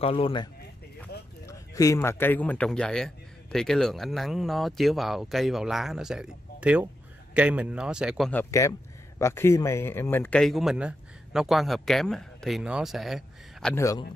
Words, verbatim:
Coi luôn nè. Khi mà cây của mình trồng dày á, thì cái lượng ánh nắng nó chiếu vào cây, vào lá nó sẽ thiếu. Cây mình nó sẽ quang hợp kém. Và khi mà mình cây của mình á, nó quang hợp kém á, thì nó sẽ ảnh hưởng